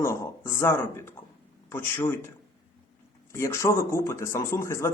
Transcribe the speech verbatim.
заробітку. Почуйте. Якщо ви купите Samsung ес ве